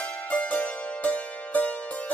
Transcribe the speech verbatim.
(no speech)